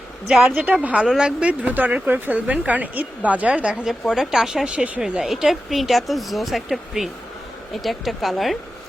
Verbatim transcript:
যার যেটা ভালো লাগবে দ্রুত অর্ডার করে ফেলবেন, কারণ ঈদ বাজার দেখা যায় প্রোডাক্ট আসা শেষ হয়ে যায়। এটার প্রিন্ট এত জোস একটা প্রিন্ট, এটা একটা কালার,